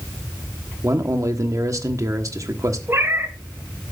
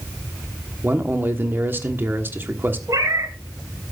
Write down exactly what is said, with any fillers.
One only, the nearest and dearest, is requested.